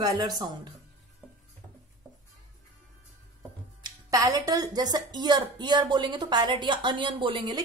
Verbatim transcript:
Velar sound. Palatal जैसे year, year बोलेंगे तो पैलेट या अनियन बोलेंगे,